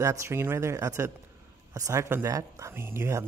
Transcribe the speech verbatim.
That's ringing right there. That's it. Aside from that, I mean, you have